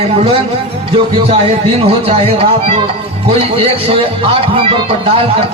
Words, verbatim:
ambulance जो कि चाहे दिन हो चाहे रात हो, कोई एक सौ आठ नंबर पर डायल करता